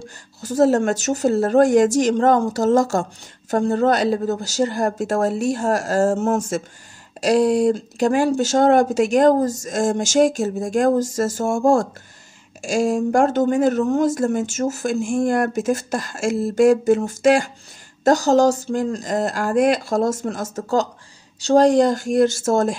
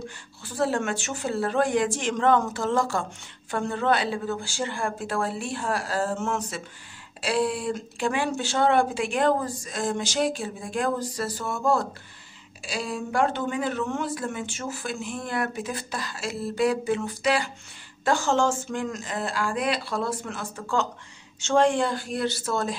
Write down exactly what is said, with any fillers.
خصوصا لما تشوف الرؤية دي امرأة مطلقة، فمن الرؤى اللي بتبشرها بتوليها منصب. آه كمان بشارة بتجاوز آه مشاكل، بتجاوز صعوبات. آه برضو من الرموز لما تشوف ان هي بتفتح الباب بالمفتاح، ده خلاص من آه اعداء، خلاص من اصدقاء، شوية خير صالح.